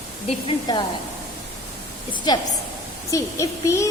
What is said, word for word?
different uh, steps. See, if P